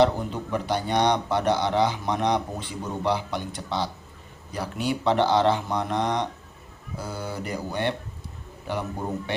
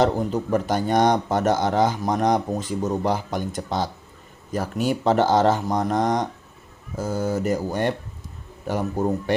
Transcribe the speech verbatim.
untuk bertanya pada arah mana fungsi berubah paling cepat, yakni pada arah mana e, D U F dalam kurung P